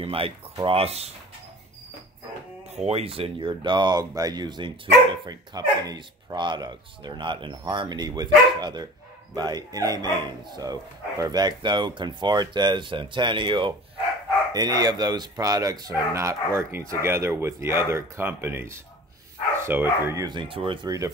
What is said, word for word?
You might cross poison your dog by using two different companies' products. They're not in harmony with each other by any means. So Bravecto, Confortis, Centennial, any of those products are not working together with the other companies. So if you're using two or three different